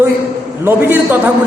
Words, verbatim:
ওই নবীজির কথাগুলি